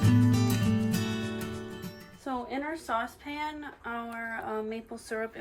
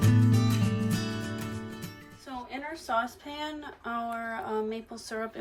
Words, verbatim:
So in our saucepan, our uh, maple syrup